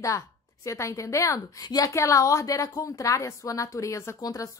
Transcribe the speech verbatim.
Você tá entendendo? E aquela ordem era contrária à sua natureza, contra a sua